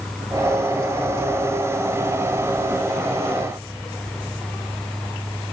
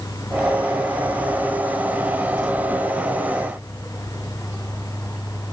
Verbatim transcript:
(no speech)